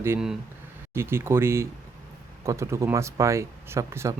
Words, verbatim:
দিন কী কী করি, কতটুকু মাছ পাই, সব কিছু